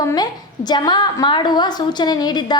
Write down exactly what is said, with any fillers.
ಒಮ್ಮೆ ಜಮಾ ಮಾಡುವ ಸೂಚನೆ ನೀಡಿದ್ದಾರೆ.